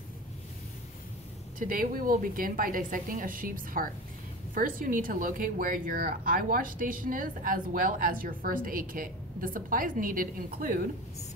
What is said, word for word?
Today we will begin by dissecting a sheep's heart. First, you need to locate where your eye wash station is, as well as your first aid kit. The supplies needed include